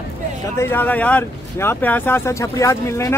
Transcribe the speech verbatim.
कतई जाला यार, यहाँ पे ऐसा ऐसा छपरी आज मिलने ना